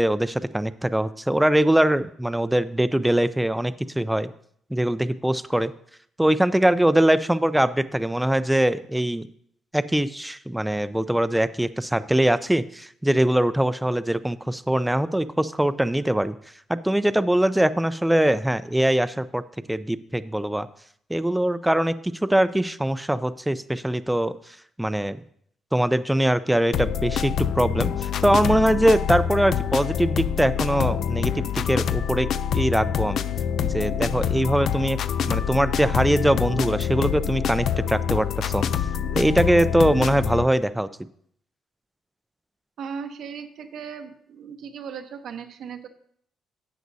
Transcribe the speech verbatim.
ওদের সাথে কানেক্ট থাকা হচ্ছে। ওরা রেগুলার মানে ওদের ডে টু ডে লাইফে অনেক কিছুই হয় যেগুলো দেখি পোস্ট করে, তো ওইখান থেকে আর কি ওদের লাইফ সম্পর্কে আপডেট থাকে। মনে হয় যে এই একই স- মানে বলতে পারো যে একই একটা সার্কেলেই আছি, যে রেগুলার উঠা বসা হলে যেরকম খোঁজ খবর নেওয়া হতো ওই খোঁজ খবরটা নিতে পারি। আর তুমি যেটা বললা যে এখন আসলে হ্যাঁ এআই আসার পর থেকে ডিপ ফেক বলো বা এগুলোর কারণে কিছুটা আর কি সমস্যা হচ্ছে, স্পেশালি তো মানে তোমাদের জন্য আর কি, আর এটা বেশি একটু প্রবলেম। তো আমার মনে হয় যে তারপরে আর কি পজিটিভ দিকটা এখনো নেগেটিভ দিকের উপরেই রাখবো আমি। যে দেখো এইভাবে তুমি এক- মানে তোমার যে হারিয়ে যাওয়া বন্ধুগুলো সেগুলোকে তুমি কানেক্টেড রাখতে পারতেছো, তো এইটাকে তো মনে হয় ভালোভাবে দেখা উচিত। আহ সেই দিক থেকে উম, ঠিকই বলেছো, কানেকশনে তো